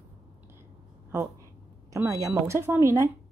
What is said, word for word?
好，咁啊，有模式方面咧，